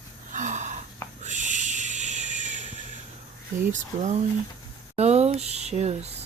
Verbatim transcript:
Leaves blowing. Those shoes.